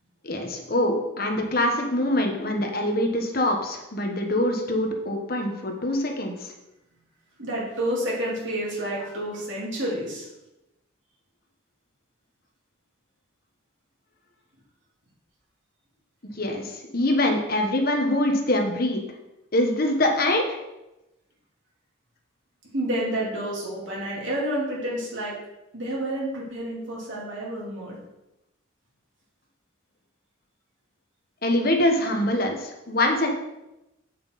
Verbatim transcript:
Yes, oh, and the classic moment when the elevator stops but the doors don't open for two seconds. That two seconds feels like two centuries. Yes, even everyone holds their breath. Is this the end? Then the doors open and everyone pretends like they weren't preparing for survival mode. Elevators humble us. Once a